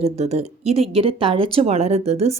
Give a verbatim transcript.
വരുന്നത് ഇതിങ്ങനെ തഴച്ചു വളരുന്നത്